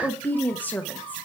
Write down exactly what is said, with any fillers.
obedient servants.